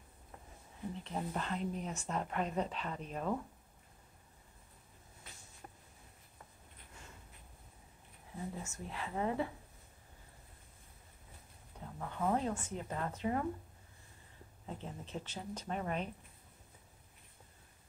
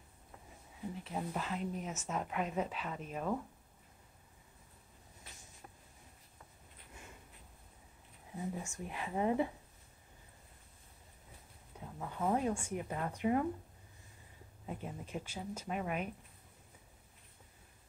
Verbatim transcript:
And again, behind me is that private patio. And as we head down the hall, you'll see a bathroom. Again, the kitchen to my right.